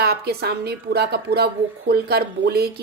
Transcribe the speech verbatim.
आपके सामने पूरा का पूरा वो खोलकर बोले कि